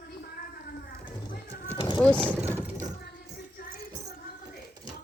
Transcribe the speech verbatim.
ऊस